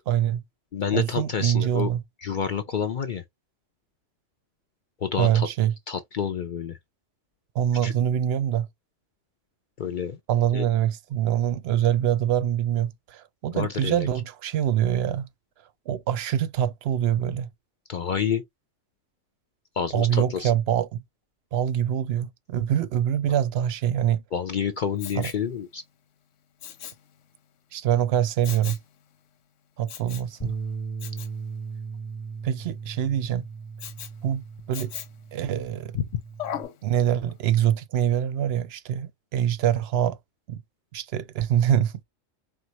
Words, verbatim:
Aynen. Ben de tam Olsun tersine ince bu olan. yuvarlak olan var ya. O daha Ha tat, şey. tatlı oluyor böyle. Onun Küçük adını bilmiyorum da. böyle Anladım e, ne demek istediğini. Onun özel bir adı var mı bilmiyorum. O da vardır güzel de o elek. çok şey oluyor ya. O aşırı tatlı oluyor böyle. Daha iyi. Ağzımız Abi yok tatlasın. ya bal, bal gibi oluyor. Öbürü öbürü Bal, biraz daha şey hani bal gibi kavun diye bir sar. şey değil mi? İşte ben o kadar sevmiyorum tatlı olmasını. Peki şey diyeceğim. Bu böyle eee ne derler egzotik meyveler var ya işte ejderha işte